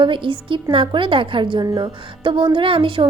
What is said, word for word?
তবে স্কিপ না করে দেখার জন্য। তো বন্ধুরা, আমি